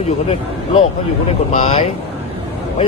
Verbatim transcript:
อยู่กันด้วยโลกเขาอยู่กันด้วยกฎหมาย